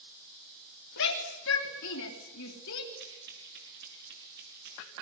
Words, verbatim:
Mister Penis, you see?